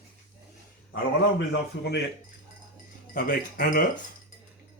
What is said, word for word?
Alors là, on va les enfourner avec un œuf,